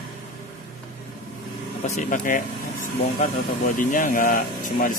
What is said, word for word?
apa sih pakai bongkar atau bodinya, nggak cuma